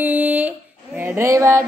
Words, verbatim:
driver